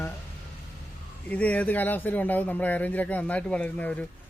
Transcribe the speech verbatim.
ഇത് ഏത് കാലാവസ്ഥയിലും ഉണ്ടാകും. നമ്മുടെ ഹൈറേഞ്ചിലൊക്കെ നന്നായിട്ട് വളരുന്ന ഒരു